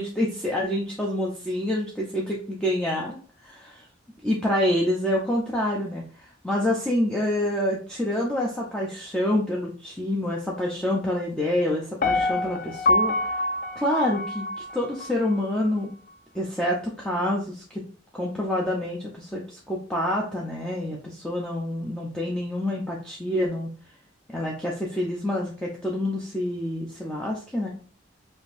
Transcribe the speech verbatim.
A gente, tem, a gente é os mocinhos, a gente tem sempre que ganhar. E para eles é o contrário, né? Mas assim, eh, tirando essa paixão pelo time, ou essa paixão pela ideia, ou essa paixão pela pessoa, claro que, que todo ser humano, exceto casos que comprovadamente a pessoa é psicopata, né? E a pessoa não, não tem nenhuma empatia, não, ela quer ser feliz, mas quer que todo mundo se, se lasque, né?